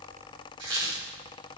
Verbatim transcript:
(no speech)